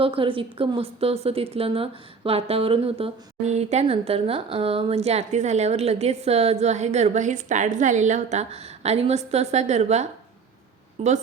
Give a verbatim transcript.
खरंच इतकं मस्त असं तिथलं ना वातावरण होतं. आणि त्यानंतर ना म्हणजे आरती झाल्यावर लगेच जो आहे गरबाही स्टार्ट झालेला होता आणि मस्त असा गरबा बस